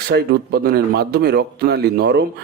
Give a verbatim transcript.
oxide উৎপাদনের মাধ্যমে রক্তনালী নরম